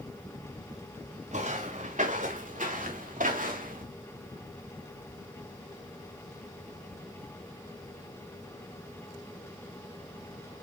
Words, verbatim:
(no speech)